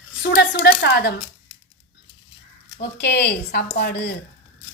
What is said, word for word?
சுட சுட சாதம். ஓகே, சாப்பாடு